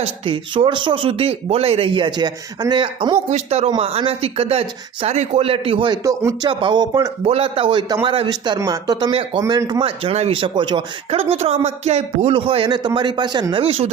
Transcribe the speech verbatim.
થી સોળસો સુધી બોલાઈ રહ્યા છે અને અમુક વિસ્તારોમાં આનાથી કદાચ સારી ક્વોલિટી હોય તો ઊંચા ભાવો પણ બોલાતા હોય તમારા વિસ્તારમાં તો તમે કોમેન્ટમાં જણાવી શકો છો. ખેડૂત મિત્રો, આમાં ક્યાંય ભૂલ હોય અને તમારી પાસે નવી સુધારા